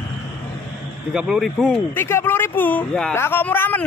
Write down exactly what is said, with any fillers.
tiga puluh ribu. tiga puluh ribu? Iya. Lah kok murah men?